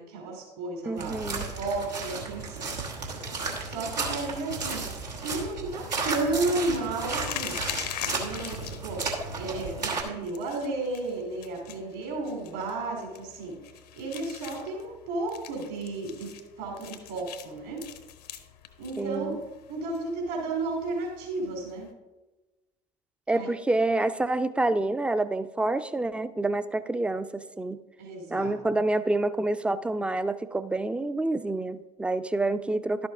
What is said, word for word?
aquelas coisas uhum. lá, botas, só que aí, assim, não tão mal, assim, tipo, ele aprendeu a ler, ele aprendeu o básico, assim, ele só tem um pouco de, de falta de foco, né? Então, então a gente tá dando alternativas, né? É porque essa Ritalina, ela é bem forte, né? Ainda mais para criança, assim. Exato. Quando a minha prima começou a tomar, ela ficou bem ruinzinha. Daí tiveram que trocar